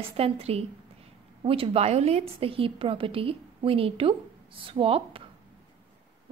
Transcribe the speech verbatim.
less than three, which violates the heap property, we need to swap